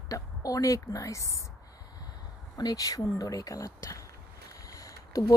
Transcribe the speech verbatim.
কালারটা অনেক নাইস, অনেক সুন্দর এই কালারটা। তো